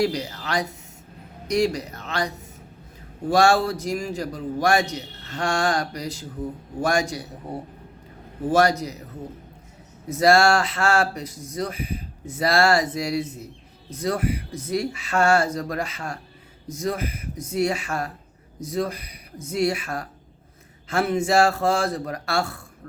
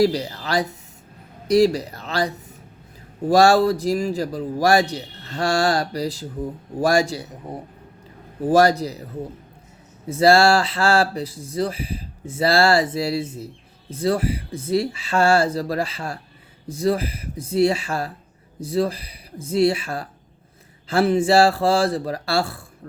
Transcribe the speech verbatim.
ইবআস ইবআস wow gym জবর ওয়াজ হা পেশ হু ওয়াজ হু ওয়াজ হু জা হা পেশ জুহ জা জের জি জুহ জি হা জবর হা জুহ জি হা জুহ জি হা হামজা খ জবর আখ